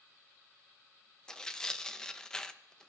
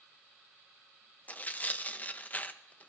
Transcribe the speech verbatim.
(no speech)